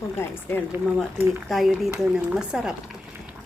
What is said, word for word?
So guys, ayan, gumawa tayo dito ng masarap